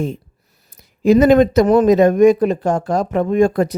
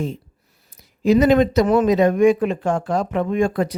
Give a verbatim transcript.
ఇందు నిమిత్తము మీరు అవివేకులు కాక ప్రభు యొక్క